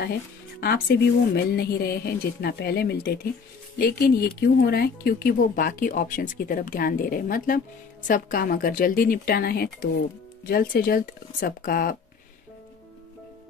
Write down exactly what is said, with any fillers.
है, आपसे भी वो मिल नहीं रहे हैं जितना पहले मिलते थे। लेकिन ये क्यों हो रहा है? क्योंकि वो बाकी ऑप्शंस की तरफ ध्यान दे रहे हैं। मतलब सब काम अगर जल्दी निपटाना है तो जल्द से जल्द सबका